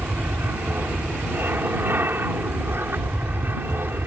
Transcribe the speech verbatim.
(no speech)